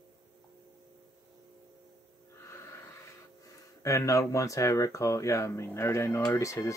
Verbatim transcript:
And not once I ever called, yeah, I mean, I already know, I already said this